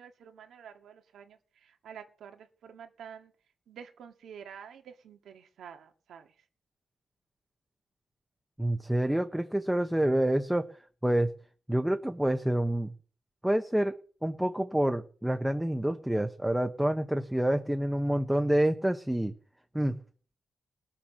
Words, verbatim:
el ser humano a lo largo de los años al actuar de forma tan desconsiderada y desinteresada, ¿sabes? ¿En serio? ¿Crees que solo se debe a eso? Pues yo creo que puede ser un, puede ser un poco por las grandes industrias. Ahora todas nuestras ciudades tienen un montón de estas y mm,